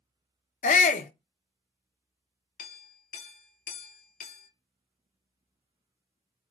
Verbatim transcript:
Hey!